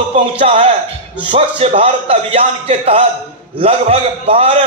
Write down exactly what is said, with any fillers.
पहुंचा है। स्वच्छ भारत अभियान के तहत लगभग बारह